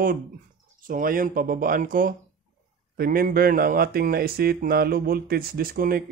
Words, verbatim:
So ngayon pababaan ko. Remember na ang ating naisit na low voltage disconnect